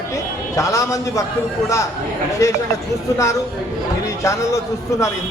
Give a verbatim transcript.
చాలా మంది భక్తులు కూడా విశేషంగా చూస్తున్నారు, మీరు ఈ ఛానల్లో చూస్తున్నారు.